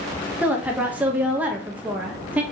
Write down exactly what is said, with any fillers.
Philip had brought Sylvia a letter from Flora.